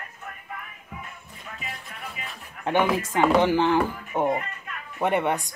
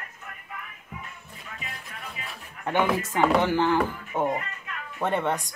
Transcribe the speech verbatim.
I don't mix and done now or whatever